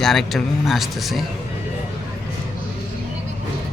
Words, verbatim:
আরেকটা বিমান আসতেছে।